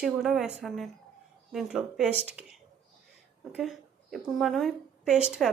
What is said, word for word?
కూడా వేసాను నేను దీంట్లో పేస్ట్కి. ఓకే, ఇప్పుడు మనం పేస్ట్